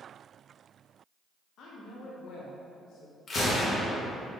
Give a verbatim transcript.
I know it well, said the King.